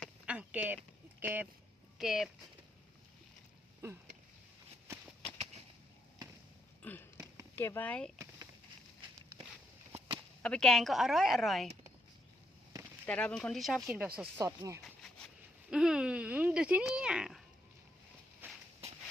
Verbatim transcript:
อ้าวเก็บเก็บเก็บเก็บไว้เอาไปแกงก็อร่อยอร่อยแต่เราเป็นคนที่ชอบกินแบบสดๆไงดูที่นี่อ่ะ